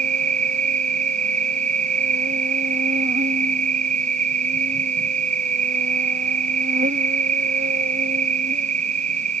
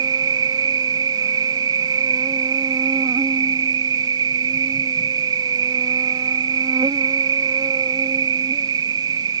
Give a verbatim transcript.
(no speech)